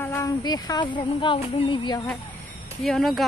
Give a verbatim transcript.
आं बे हाब्रुआवनो गावदों नैबेयावहाय बेयावनो